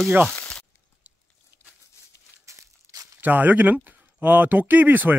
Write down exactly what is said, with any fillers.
여기가 자 여기는 어, 도깨비소예요.